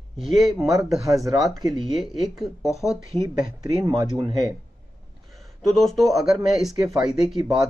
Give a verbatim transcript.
ये मर्द हजरात के लिए एक बहुत ही बेहतरीन माजून है। तो दोस्तों, अगर मैं इसके फ़ायदे की बात